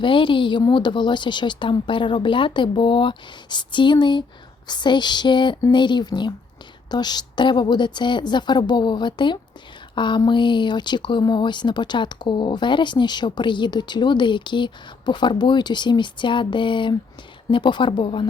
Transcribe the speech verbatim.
двері, йому довелося щось там переробляти, бо стіни все ще нерівні. Тож треба буде це зафарбовувати. А ми очікуємо ось на початку вересня, що приїдуть люди, які пофарбують усі місця, де не пофарбовано.